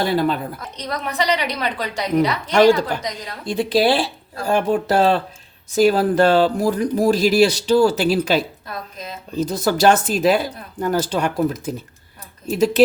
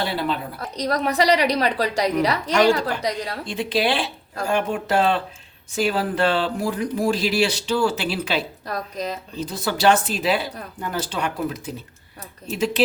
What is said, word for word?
ಮಾಡೋಣ. ಇವಾಗ ಮಸಾಲೆ ರೆಡಿ ಮಾಡ್ಕೊಳ್ತಾ ಇದ್ದೀರಾ? ಏನೇನು ಹಾಕೊಳ್ತಾ ಇದ್ದೀರಾ? ಇದಕ್ಕೆ ಅಬೌಟ್ ಸೇ ಒಂದು ಮೂರು ಮೂರು ಹಿಡಿಯಷ್ಟು ತೆಂಗಿನಕಾಯಿ. ಓಕೆ, ಇದು ಸ್ವಲ್ಪ ಜಾಸ್ತಿ ಇದೆ, ನಾನು ಅಷ್ಟು ಹಾಕೊಂಡ್ಬಿಡ್ತೀನಿ. ಇದಕ್ಕೆ